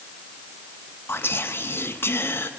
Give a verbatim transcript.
Whatever you do,